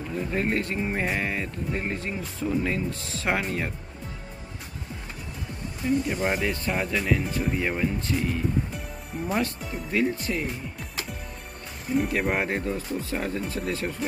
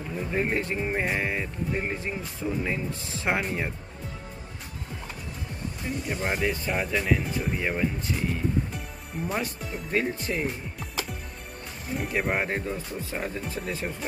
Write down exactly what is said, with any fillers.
Releasing में है, releasing सुन इंसानियत। इनके बाद है साजन एंड सूर्यवंशी, मस्त दिल से। इनके बाद है दोस्तों साजन से